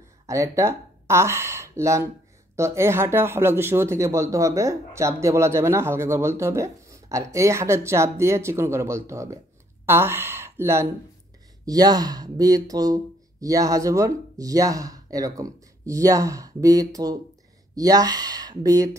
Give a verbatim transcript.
আর একটা আহলান। তো এই হাটা হলকের শুরু থেকে বলতে হবে, চাপ দিয়ে বলা যাবে না, হালকা করে বলতে হবে। আর এই হাটার চাপ দিয়ে চিকন করে বলতে হবে আহলান। ইয়াহবিতু, ইয়া হাজবর ইয়াহ, এরকম ইয়াহবিতু, ইয়াহবিতু।